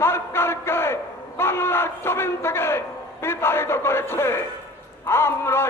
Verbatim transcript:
সরকারকে বাংলার জমিন থেকে বিতাড়িত করেছে। আমরা